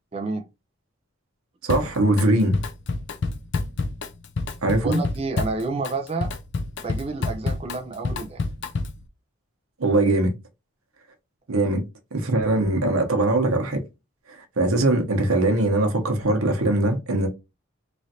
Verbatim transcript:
جميل. صح، الولفرين. بقول عارفه. لك ايه، انا يوم ما بزهق بجيب الاجزاء كلها من اول للاخر. والله جامد. جامد فعلا. انا طب انا اقول لك على حاجه. انا اساسا اللي خلاني ان انا افكر في حوار الافلام ده ان